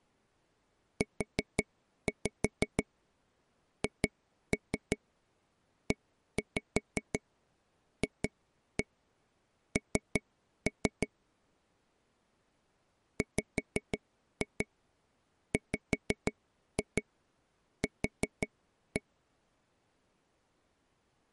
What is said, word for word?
(no speech)